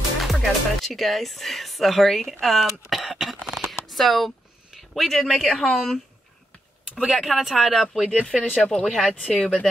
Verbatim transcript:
I forgot about you guys. Sorry. Um, so we did make it home. We got kind of tied up. We did finish up what we had to, but then